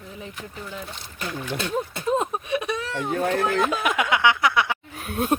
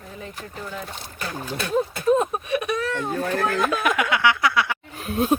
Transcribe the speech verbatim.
light ഇട്ട് വിടാനും